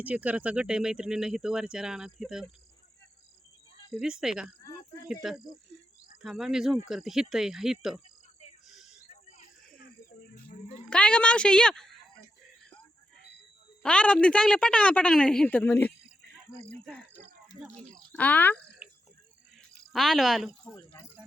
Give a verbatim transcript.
चिकराचा गट आहे मैत्रिणींना इथं वरच्या रानात. इथं ते दिसतंय का इथं? थांबा मी झूम करते. हित आहे हिथं. काय ग मावशी ये आराधनी चांगले पटांगणा पटांगणा हिंडतात म्हणे. आ आलो आलो.